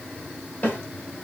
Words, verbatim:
(no speech)